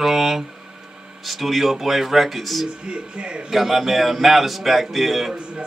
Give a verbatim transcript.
room, Studio Boy Records. Got my man Malice back there.